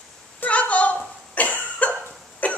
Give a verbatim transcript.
Bravo!